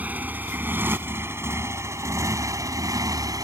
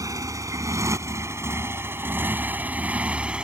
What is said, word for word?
(no speech)